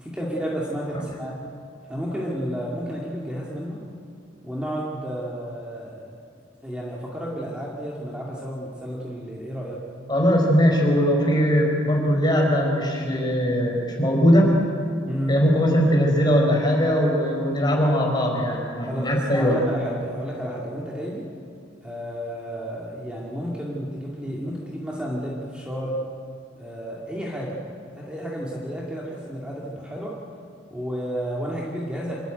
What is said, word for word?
في كان في لعبة اسمها بيبسي حاجة. احنا ممكن ال... ممكن اجيب الجهاز منه ونقعد، آه، يعني افكرك بالالعاب ديت ونلعبها سوا ونتسلى طول الليل، ايه رايك؟ خلاص ماشي. ولو في برضه اللعبة مش مش موجودة، يعني ممكن مثلا تنزلها ولا حاجة و- ونلعبها مع بعض، يعني أنا معاك خلاص، في أي هقول لك وقت. على حاجه هقول لك على حاجه وانت جاي لي. آه يعني ممكن تجيب لي ممكن تجيب مثلا لب فشار، آه اي حاجه. هات اي حاجه مسلياك كده بحيث ان القعده تبقى حلوه. و... وانا هجيب الجهاز.